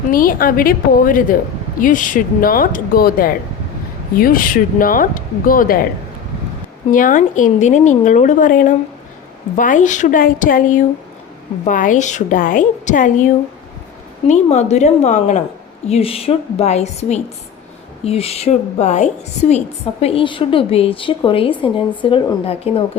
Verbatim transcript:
നീ അവിടെ പോവരുത്. You should not go there. You should not go there. ഞാൻ എന്തിന് നിങ്ങളോട് പറയണം? Why should I tell you? Why should I tell you? നീ മധുരം വാങ്ങണം. You should by sweets. You should by sweets. അപ്പോൾ ഈ ഷുഡ് ഉപയോഗിച്ച് കുറേ സെൻറ്റൻസുകൾ ഉണ്ടാക്കി നോക്കുക.